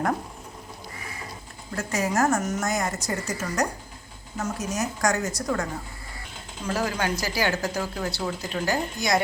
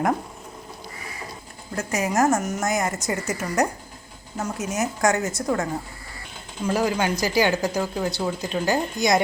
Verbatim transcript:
ഇവിടെ തേങ്ങ നന്നായി അരച്ചെടുത്തിട്ടുണ്ട്. നമുക്കിനി കറി വെച്ച് തുടങ്ങാം. നമ്മൾ ഒരു മൺചട്ടി അടുപ്പത്തൊക്കെ വെച്ച് കൊടുത്തിട്ടുണ്ട്. ഈ അര